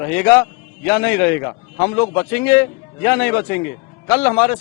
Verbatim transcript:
रहेगा या नहीं रहेगा, हम लोग बचेंगे या नहीं बचेंगे। कल हमारे